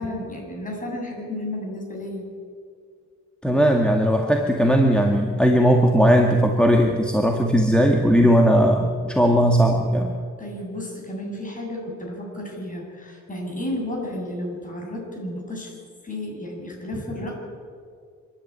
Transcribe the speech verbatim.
يعني لأنها فعلا حاجات مهمة بالنسبة ليا. تمام، يعني لو احتجت كمان يعني اي موقف معين تفكري تتصرفي فيه ازاي قولي لي، وانا ان شاء الله هساعدك يعني. طيب بص، كمان في حاجة كنت بفكر فيها. يعني ايه الوضع اللي لو تعرضت للنقاش فيه يعني اختلاف في الرأي